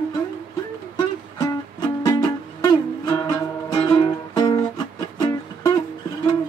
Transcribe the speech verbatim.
(no speech)